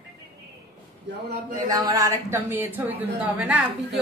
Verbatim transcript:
আর একটা মেয়ে ছবি তুলতে হবে না ভিডিও